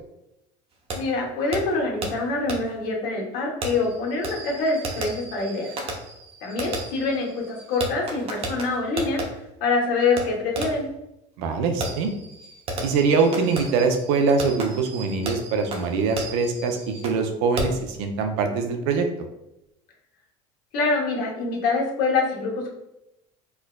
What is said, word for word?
Mira, puedes organizar una reunión abierta en el parque o poner una caja de sugerencias para ideas. También sirven encuestas cortas en persona o en línea para saber qué prefieren. Vale, sí. ¿Y sería útil invitar a escuelas o grupos juveniles para sumar ideas frescas y que los jóvenes se sientan partes del proyecto? Claro, mira, invitar a escuelas y grupos